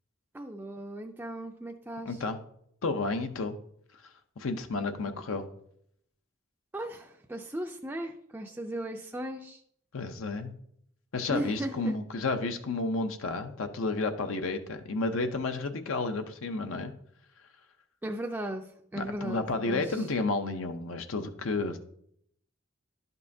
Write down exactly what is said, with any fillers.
Alô, então, como é que estás? Então, estou bem, e tu? O fim de semana como é que correu? Passou-se, né? Com estas eleições. Pois é. Mas já viste como, que já viste como o mundo está? Está tudo a virar para a direita. E uma direita mais radical ainda por cima, não é? É verdade, é Não, mudar verdade. para a direita não Mas tinha mal nenhum, mas tudo que